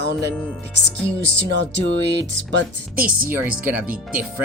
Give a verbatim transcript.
an excuse to not do it, but this year is gonna be different.